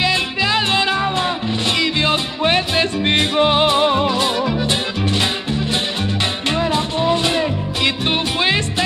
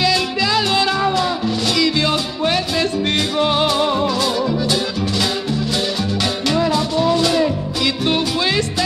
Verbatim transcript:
quien te adoraba y Dios fue testigo. Yo era pobre y tú fuiste